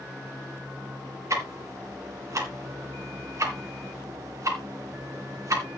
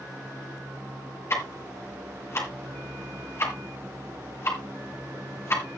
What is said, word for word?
(no speech)